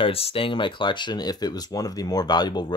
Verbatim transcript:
cards staying in my collection if it was one of the more valuable